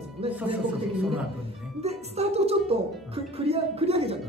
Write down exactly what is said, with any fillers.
ですよね、全国的にね。でスタートをちょっとく繰り上げちゃった。